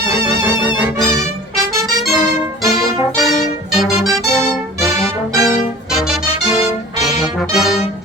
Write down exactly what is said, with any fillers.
(no speech)